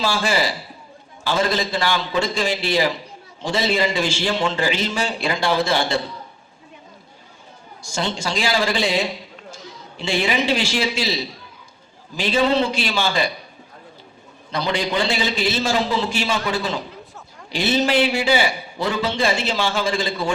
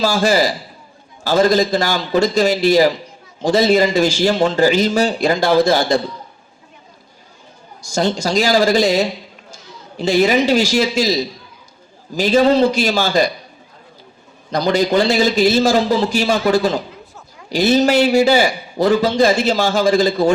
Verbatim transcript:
அவர்களுக்கு நாம் கொடுக்க வேண்டிய முதல் இரண்டு விஷயம், ஒன்று இல்மு, இரண்டாவது அதப். சங் சங்கையானவர்களே, இந்த இரண்டு விஷயத்தில் மிகவும் முக்கியமாக நம்முடைய குழந்தைகளுக்கு இல்மை ரொம்ப முக்கியமாக கொடுக்கணும். இல்மை விட ஒரு பங்கு அதிகமாக அவர்களுக்கு